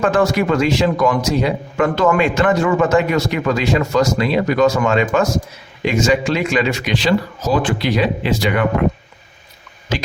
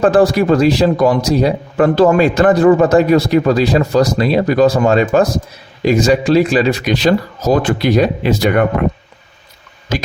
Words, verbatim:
पता उसकी पोजीशन कौन सी है, परंतु हमें इतना ज़रूर पता है कि उसकी पोजीशन फर्स्ट नहीं है, बिकॉज हमारे पास एग्जैक्टली क्लैरिफिकेशन हो चुकी है इस जगह पर।